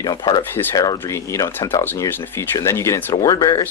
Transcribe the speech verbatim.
you know, part of his heraldry, you know, ten thousand years in the future. And then you get into the word bearers,